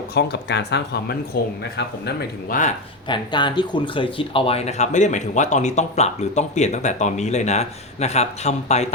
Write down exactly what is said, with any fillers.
ข้องกับการสร้างความมั่นคงนะครับผมนั่นหมายถึงว่าแผนการที่คุณเคยคิดเอาไว้นะครับไม่ได้หมายถึงว่าตอนนี้ต้องปรับหรือต้องเปลี่ยนตั้งแต่ตอนนี้เลยนะนะครับทำไป